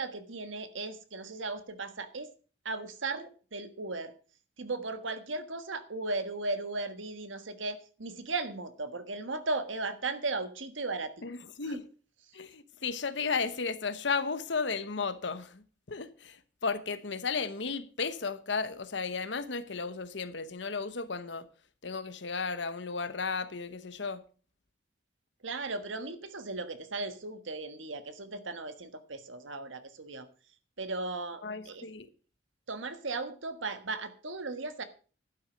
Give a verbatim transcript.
que tiene es, que no sé si a vos te pasa, es abusar del Uber. Tipo, por cualquier cosa, Uber, Uber, Uber, Didi, no sé qué. Ni siquiera el moto, porque el moto es bastante gauchito y baratito. Sí. Sí, yo te iba a decir eso. Yo abuso del moto. Porque me sale mil pesos. Cada, o sea, y además no es que lo uso siempre, sino lo uso cuando tengo que llegar a un lugar rápido y qué sé yo. Claro, pero mil pesos es lo que te sale el subte hoy en día, que el subte está a novecientos pesos ahora que subió. Pero Ay, es sí. tomarse auto pa- va a todos los días a